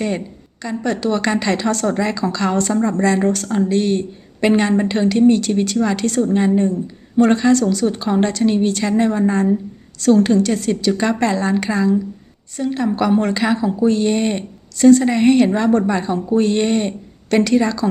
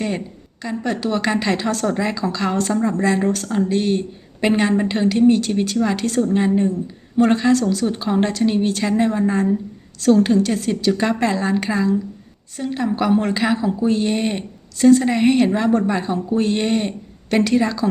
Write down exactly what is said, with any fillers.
เอ็ดการเปิดตัวการถ่ายทอดสดแรกของเขาสำหรับแบรนด์ Rose Only เป็นงานบันเทิงที่มีชีวิตชีวาที่สุดงานหนึ่งมูลค่าสูงสุดของดัชนี WeChat ในวันนั้นสูงถึง เจ็ดสิบจุดเก้าแปด ล้านครั้งซึ่งต่ำกว่ามูลค่าของกุยเย่ซึ่งแสดงให้เห็นว่าบทบาทของกุยเย่เป็นที่รักของ